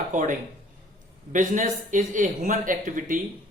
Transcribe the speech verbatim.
according. Business is a human activity